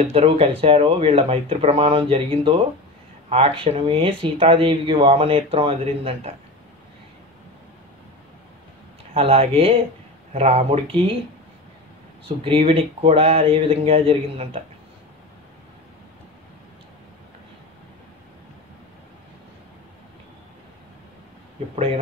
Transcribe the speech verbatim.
ఇద్దరూ కలిశారో వీళ్ళ మైత్రి ప్రమాణం జరిగిందో ఆ క్షణమే సీతాదేవికి వామనేత్రం అదిరిందంట. అలాగే రాముడికి సుగ్రీవునికి కూడా అదే విధంగా జరిగిందంట. ఎప్పుడైనా